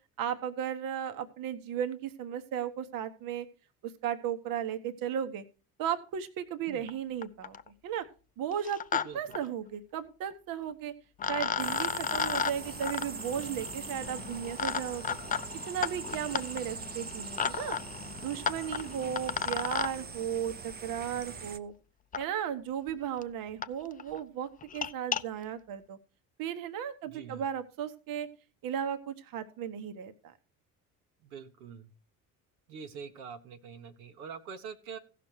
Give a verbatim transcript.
आप अगर अपने जीवन की समस्याओं को साथ में उसका टोकरा लेके चलोगे, तो आप खुश भी कभी रह हुँ, ही नहीं पाओगे, है ना? बोझ आप कितना बिल्कुल। सहोगे? कब तक सहोगे? शायद ज़िंदगी खत्म हो जाएगी तभी भी बोझ लेके शायद आप दुनिया से जाओगे। इतना भी क्या मन में रख के जियोगे ना? दुश्मनी हो, प्यार हो, तकरार हो, है ना? जो भी भावनाएँ हो वो वक़्त के साथ ज़ाया कर दो। फिर है ना जी हाँ, कभी-कभार अफ़सोस के अलावा कुछ हाथ में नहीं रहता है। बिल्कुल। जी, सही कहा आपने कहीं न कहीं और आपको ऐसा क्या